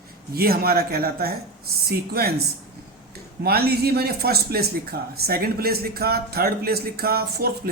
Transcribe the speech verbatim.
ये हमारा कहलाता है सीक्वेंस। मान लीजिए मैंने फर्स्ट प्लेस लिखा, सेकंड प्लेस लिखा, थर्ड प्लेस लिखा, फोर्थ प्लेस